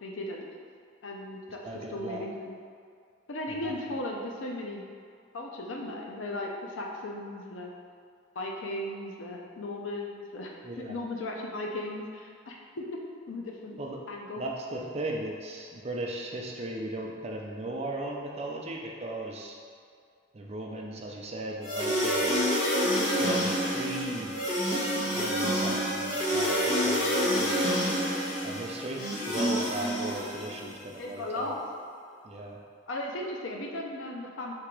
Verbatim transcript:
they didn't, and that's As just in all in what? England. But then In England's what? fallen. There's so many cultures, haven't they? They're like the Saxons, the Vikings, the Normans. The Yeah. Normans were actually Vikings from a different Well, th angle. that's the thing. It's British history. We don't kind of know our own mythology because the Romans, as you said, the Vikings, they all pre Anglo-Saxon uh, culture and history. There's always that oral traditions kind of They've got passed on. lost. Yeah. And it's interesting. Have you done um, the family?